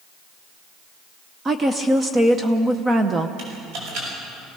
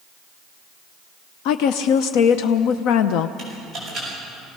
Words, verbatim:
I guess he'll stay at home with Randall.